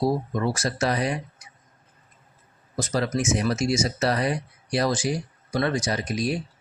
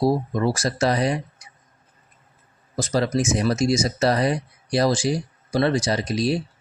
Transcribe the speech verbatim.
को रोक सकता है, उस पर अपनी सहमति दे सकता है या उसे पुनर्विचार के लिए